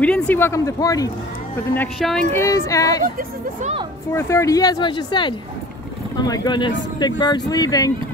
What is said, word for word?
We didn't see Welcome to Party, but the next showing is at... Oh, look, this is the song. four thirty, yeah, that's what I just said. Oh my goodness, Big Bird's leaving.